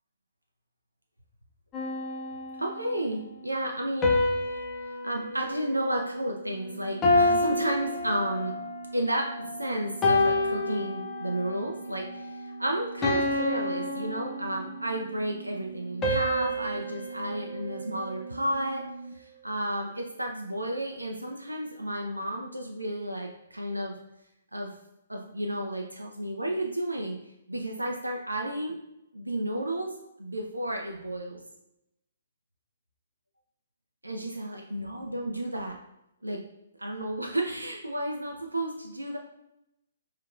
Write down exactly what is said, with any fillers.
Okay. Yeah, I mean, um, I didn't know like a couple of things. Like sometimes, um, in that sense of like cooking the noodles, like I'm kind of careless, you know. Um, I break everything in half. I just add it in a smaller pot. Um, it starts boiling, and sometimes my mom just really like kind of, of, of you know, like tells me, "What are you doing?" Because I start adding the noodles before it boils. And she said, like, no, don't do that. Like, I don't know why he's not supposed to do that.